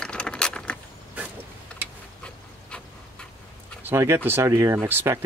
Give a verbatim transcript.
So when I get this out of here, I'm expecting